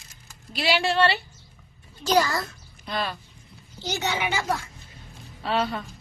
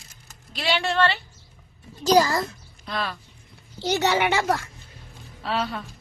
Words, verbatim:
గిదేంటిది మరి? ఇది గల డబ్బా. ఆహా